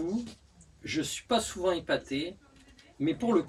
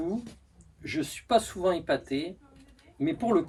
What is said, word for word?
Je ne suis pas souvent épaté, mais pour le